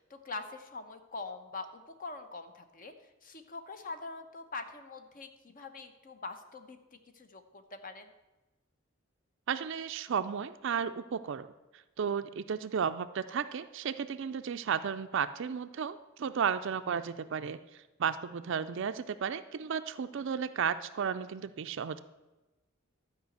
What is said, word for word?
তো ক্লাসের সময় কম বা উপকরণ কম থাকলে শিক্ষকরা সাধারণত পাঠের মধ্যে কিভাবে একটু বাস্তব ভিত্তিক কিছু যোগ করতে পারেন? আসলে সময় আর উপকরণ, তো এটা যদি অভাবটা থাকে সেক্ষেত্রে কিন্তু যে সাধারণ পাঠ্যের মধ্যেও ছোট আলোচনা করা যেতে পারে, বাস্তব উদাহরণ দেওয়া যেতে পারে, কিংবা ছোট দলে কাজ করানো কিন্তু বেশ সহজ।